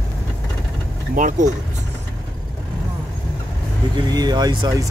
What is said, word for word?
Marcos. Because he ice ice